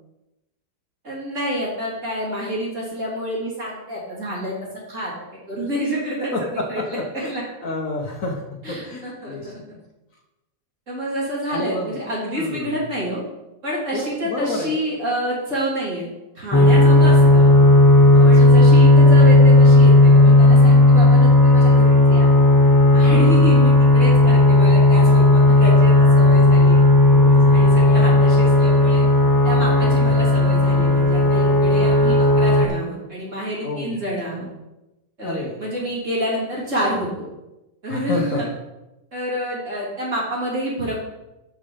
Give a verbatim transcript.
अ, नाही आता काय माहेरीच असल्यामुळे मी सांगते आता झालंय तसं खा आता काही करू नाही शकत असं तिकडल्या त्याला. अ, निश्चित. तर मग जसं आणि झालंय मग म्हणजे अगदीच हं. बिघडत नाही हो, पण हो, तशीच्या बरोबर आहे. तशी अ, चव नाही येत. खाण्याजोगं असतं. पण अच्छा. जशी इथे चव येते तशी येत नाही. मग मी त्याला सांगते, "बाबांनो तुम्ही माझ्या घरीच या आणि मी तिकडेच करते. मला त्या स्वयंपाकघराची आता सवय झाली आहे आणि हं. सगळं हाताशी असल्यामुळे त्या मापाची मला सवय झाली आहे. म्हणजे आता इकडे आम्ही अकरा जण आहोत आणि माहेरी तीन हो. जण आहोत. तर अरे! म्हणजे मी गेल्यानंतर चार होतो. तर तर अ, त्या मापामध्येही फरक